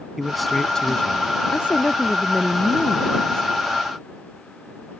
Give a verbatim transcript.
He went straight to his room. "I say nothing of the many millions."